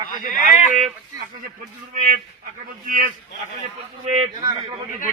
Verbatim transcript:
अकराशे बारा रुपये, अकराशे पंचवीस रुपये, अकरा पंचवीस, अकराशे पंचवीस रुपये, अकरा पंचवीस